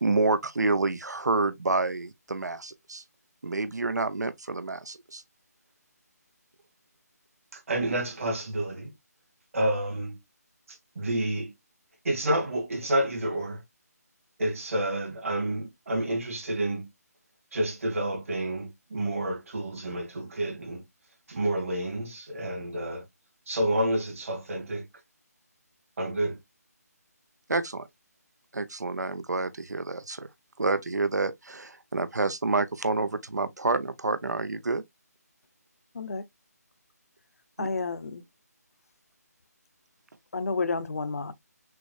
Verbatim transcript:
more clearly heard by the masses. Maybe you're not meant for the masses. I mean, that's a possibility. Um, the it's not it's not either or. It's uh, I'm I'm interested in just developing more tools in my toolkit and more lanes, and uh, so long as it's authentic, I'm good. Excellent. Excellent. I'm glad to hear that, sir. Glad to hear that. And I pass the microphone over to my partner. Partner, are you good? Okay. I um I know we're down to one lot.